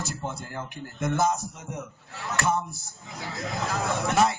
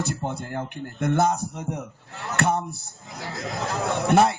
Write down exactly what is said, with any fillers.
一步才要紧的。The last hurdle comes nine.